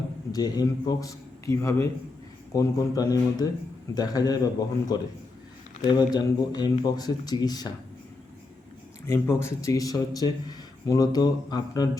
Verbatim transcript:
যে এমপক্স কিভাবে কোন কোন প্রাণীর মধ্যে দেখা যায় বা বহন করে। তো এবার জানবো এমপক্সের চিকিৎসা। এমপক্সের চিকিৎসা হচ্ছে মূলত আপনার